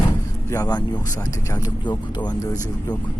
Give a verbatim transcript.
Yalan yok, sahtekarlık yok, dolandırıcılık yok.